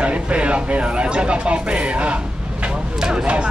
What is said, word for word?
你背了没有？来，这个宝贝哈。